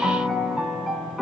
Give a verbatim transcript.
(no speech)